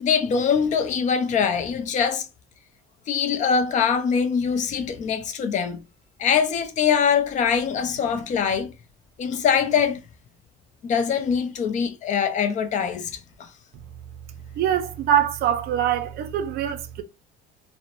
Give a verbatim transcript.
They don't even try. You just feel uh, calm when you sit next to them, as if they are crying a soft light inside that doesn't need to be uh, advertised. Yes, that soft light is the real strength.